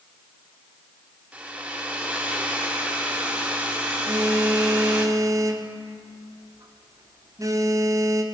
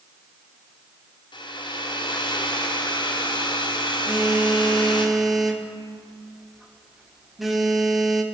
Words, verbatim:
(no speech)